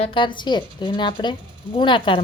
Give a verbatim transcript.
આકાર છે તો એને આપણે ગુણાકાર